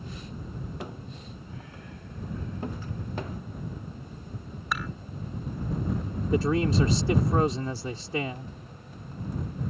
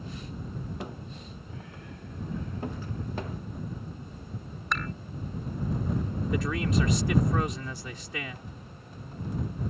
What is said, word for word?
The dreams are stiff frozen as they stand.